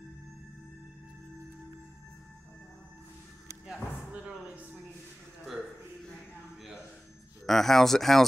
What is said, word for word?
Yeah, it's literally swinging through the speed right now. Yeah. Uh, how's it? How's